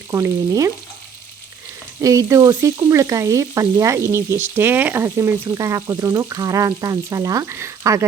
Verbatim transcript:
ಇಟ್ಕೊಂಡಿದ್ದೀನಿ. ಇದು ಸಿಕ್ಕುಂಬಳಕಾಯಿ ಪಲ್ಯ ನೀವು ಎಷ್ಟೇ ಹಸಿಮೆಣಸಿನ್ಕಾಯಿ ಹಾಕಿದ್ರೂ ಖಾರ ಅಂತ ಅನಿಸಲ್ಲ. ಹಾಗಾಗಿ